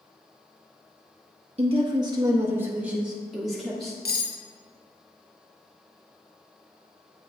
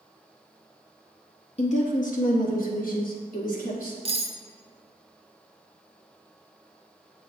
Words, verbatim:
In deference to my mother's wishes, it was kept